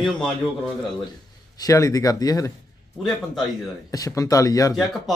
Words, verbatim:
ਇਹ ਮਾਂ ਜੋ ਕਰਾਉਣਾ ਕਰਾ ਦੋ ਅੱਜ ਛਿਆਲੀ ਦੀ ਕਰਦੀ ਹੈ ਹਲੇ ਪੂਰੇ ਪੰਤਾਲੀ ਦੇ ਦਾਂਗੇ। ਅੱਛਾ ਪੰਤਾਲੀ ਹਜ਼ਾਰ ਚੈੱਕ